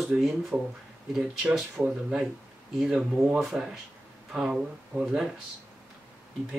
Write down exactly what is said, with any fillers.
the info, it adjusts for the light, either more flash power or less, depending